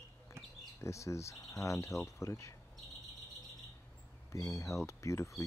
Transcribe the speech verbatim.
This is handheld footage being held beautifully